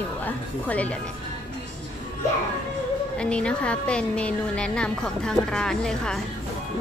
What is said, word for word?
อยู่อะคนเลยเหลือเนี่ยอันนี้นะคะเป็นเมนูแนะนำของทางร้านเลยค่ะ